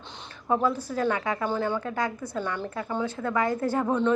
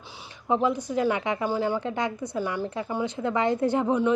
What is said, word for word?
ও বলতেছে যে না কাকামণি আমাকে ডাক দিছে না, আমি কাকামণির সাথে বাড়িতে যাবো,